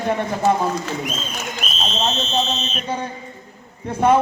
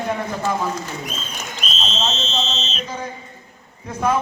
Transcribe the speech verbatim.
काम आम्ही केलेलं आहे. आज राजे साहेबांनी ते साव